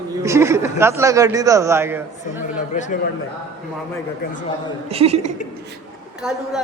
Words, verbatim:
कसला गड्डीत जाग समोरला प्रश्न पडलाय मामा आहे का कंस मामा काल